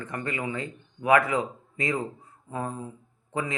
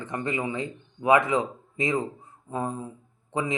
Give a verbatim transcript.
కంపెనీలు ఉన్నాయి. వాటిలో మీరు కొన్ని